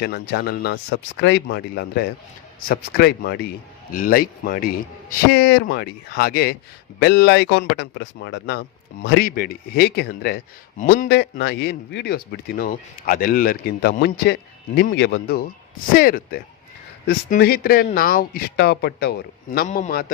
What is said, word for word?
ಮತ್ತೆ ನನ್ನ ಚಾನಲ್ನ ಸಬ್ಸ್ಕ್ರೈಬ್ ಮಾಡಿಲ್ಲ ಅಂದರೆ ಸಬ್ಸ್ಕ್ರೈಬ್ ಮಾಡಿ, ಲೈಕ್ ಮಾಡಿ, ಶೇರ್ ಮಾಡಿ, ಹಾಗೆ ಬೆಲ್ ಐಕಾನ್ ಬಟನ್ ಪ್ರೆಸ್ ಮಾಡೋದನ್ನ ಮರಿಬೇಡಿ. ಏಕೆ ಅಂದರೆ ಮುಂದೆ ನಾ ಏನು ವೀಡಿಯೋಸ್ ಬಿಡ್ತೀನೋ ಅದೆಲ್ಲರಿಗಿಂತ ಮುಂಚೆ ನಿಮಗೆ ಬಂದು ಸೇರುತ್ತೆ. ಸ್ನೇಹಿತರೆ, ನಾವು ಇಷ್ಟಪಟ್ಟವರು ನಮ್ಮ ಮಾತು